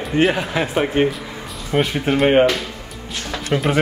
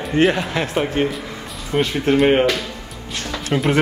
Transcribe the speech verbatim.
Yeah, está aqui. Vamos fita maior. Foi um prazer.